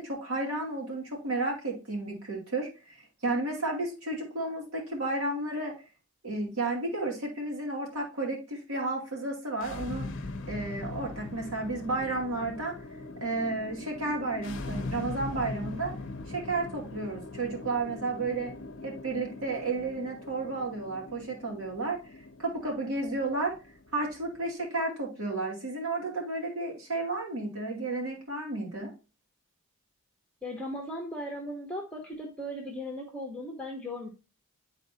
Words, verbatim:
çok hayran olduğum, çok merak ettiğim bir kültür. Yani mesela biz çocukluğumuzdaki bayramları e, yani biliyoruz, hepimizin ortak kolektif bir hafızası var. Onu e, ortak mesela biz bayramlarda e, şeker bayramında, Ramazan bayramında şeker topluyoruz. Çocuklar mesela böyle hep birlikte ellerine torba alıyorlar, poşet alıyorlar. Kapı kapı geziyorlar. Harçlık ve şeker topluyorlar. Sizin orada da böyle bir şey var mıydı? Gelenek var mıydı? Ya Ramazan bayramında Bakü'de böyle bir gelenek olduğunu ben görmedim.